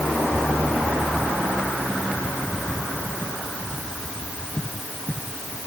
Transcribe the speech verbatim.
(no speech)